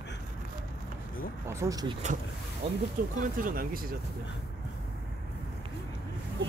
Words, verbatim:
누가? 아, 서울시 있구나. 언급 좀 코멘트 좀 남기시죠.